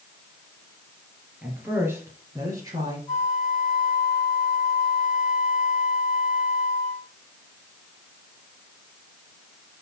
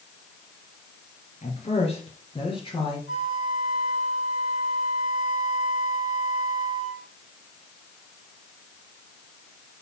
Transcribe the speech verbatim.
At first, let us try